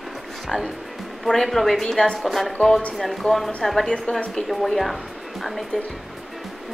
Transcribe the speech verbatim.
al, por ejemplo, bebidas con alcohol, sin alcohol, o sea, varias cosas que yo voy a, a meter.